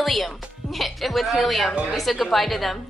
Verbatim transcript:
Helium. With helium. We said goodbye to them.